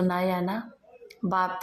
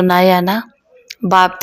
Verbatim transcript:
सुनाया ना, बाप